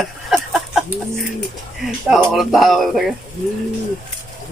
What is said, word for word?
Tawa ko ng tawa.